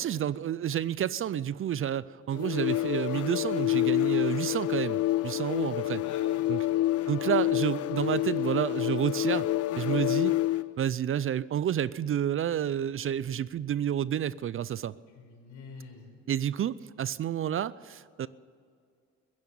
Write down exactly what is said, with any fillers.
j'étais enc heu, j'avais mis quatre cents mais du coup, j'a en gros, je l'avais fait, heu, mille deux cents donc j'ai gagné, heu, huit cents quand même, huit cents euros à peu près. Donc donc là, je dans ma tête, voilà, je retire et je me dis: «Vas-y», là, j'avais en gros, j'avais plus de là, heu, j'avais j'ai plus de deux mille euros de bénéf, quoi, grâce à ça. Et du coup, à ce moment-là, heu